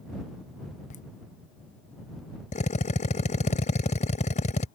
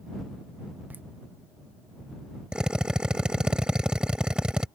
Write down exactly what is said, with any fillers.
(no speech)